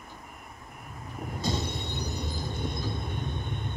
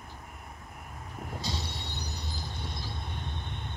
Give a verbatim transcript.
(no speech)